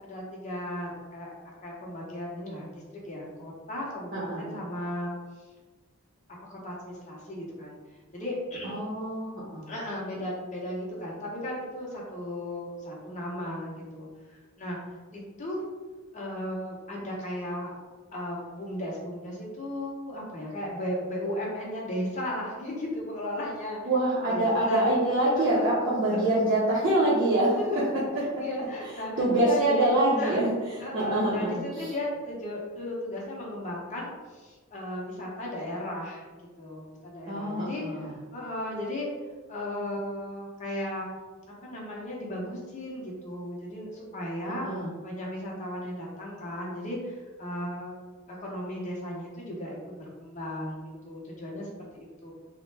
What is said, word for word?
Ada tiga kayak kayak pembagian inilah distrik ya, kota, kabupaten, Heeh. sama apa, kota administrasi gitu kan. Jadi Oh, heeh. heeh, beda beda gitu kan, tapi kan itu satu satu nama gitu. Nah itu, eee, ada kayak, eee, BUMDes, BUMDes itu apa ya, kayak B BUMN-nya desa lah kayak gitu pengelolanya Wah, ada gitu. ada Nah ini lagi ya Kak, pembagian jatahnya lagi ya. iya, nah iya Tugasnya ada jadi lagi nah ya. heeh, Heeh nah di heeh. situ dia tuju tu tugasnya mengembangkan, eee, wisata daerah gitu, wisata daerah. Oh, Jadi heeh heeh. heeh, jadi, eee, kayak apa namanya, dibagusin gitu, jadi supaya Heeh. banyak wisatawan yang datang kan, jadi, eee, ekonomi desanya itu juga ikut berkembang gitu, tujuannya seperti itu.